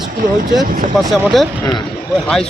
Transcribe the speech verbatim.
school হয়েছে সে পাশে আমাদের ওই হাই